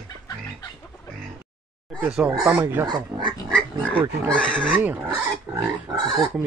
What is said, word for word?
Pessoal, o tamanho que já estão. Tem porquinho que era pequenininho, um pouco